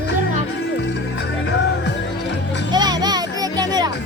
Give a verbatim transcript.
Ve ve ve camera.